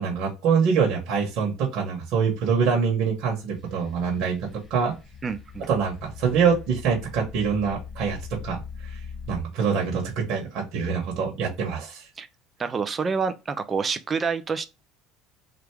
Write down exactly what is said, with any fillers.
なんか学校の授業では Python とか、なんかそういうプログラミングに関することを学んだりだとか、うんうん、あとなんかそれを実際に使っていろんな開発とか、なんかプロダクトを作ったりとかっていうふうなことをやってます。なるほど。それはなんかこう宿題とし